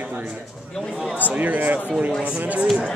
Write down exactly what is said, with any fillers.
So you're at forty-one hundred.